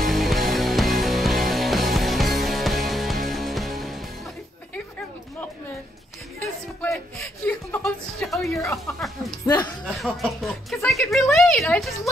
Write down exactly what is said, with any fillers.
Moment is when you both show your arms. No. Because I can relate. I just love